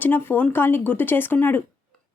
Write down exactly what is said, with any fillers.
వచ్చిన ఫోన్ కాల్ని గుర్తు చేసుకున్నాడు.